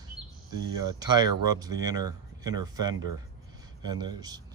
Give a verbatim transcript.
the uh, tire rubs the inner inner fender, and there's